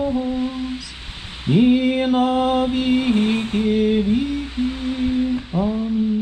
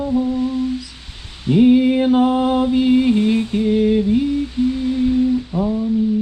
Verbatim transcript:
і на віки віків. Амінь.